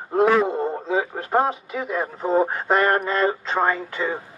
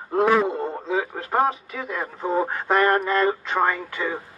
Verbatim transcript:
law that was passed in two thousand four, they are now trying to